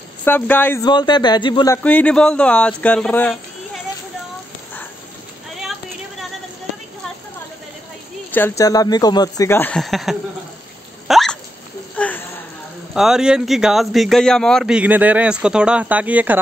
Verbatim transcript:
सब गाइस बोलते हैं बहजी बुला, कोई नहीं बोल दो आजकल। अरे आप वीडियो बनाना बंद करो, मैं हाथ संभालो पहले भाई जी। चल चल अम्मी को मत सिखा। और ये इनकी घास भीग गई, हम और भीगने दे रहे हैं इसको थोड़ा, ताकि ये खराब